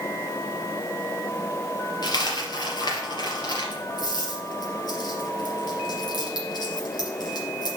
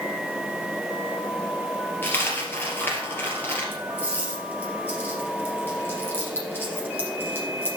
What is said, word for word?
(no speech)